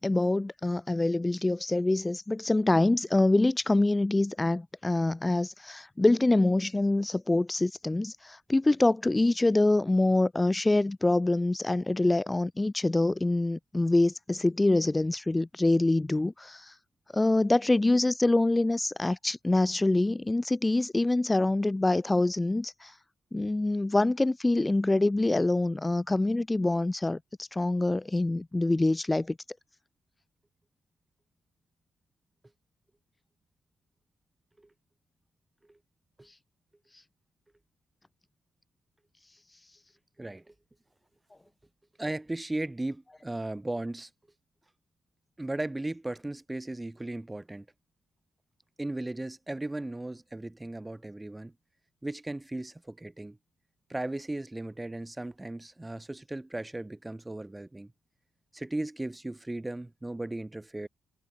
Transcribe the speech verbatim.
about uh, availability of services, but sometimes uh, village communities act uh, as built-in emotional support systems. People talk to each other more, uh, share the problems, and rely on each other in ways city residents re- rarely do. Uh, that reduces the loneliness act- naturally. In cities, even surrounded by thousands, mm, one can feel incredibly alone. Uh, community bonds are stronger in the village life itself. Right. I appreciate deep uh, bonds, but I believe personal space is equally important. In villages, everyone knows everything about everyone, which can feel suffocating. Privacy is limited, and sometimes uh, societal pressure becomes overwhelming. Cities gives you freedom, nobody interferes.